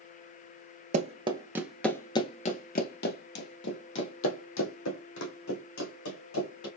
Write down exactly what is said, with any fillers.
(no speech)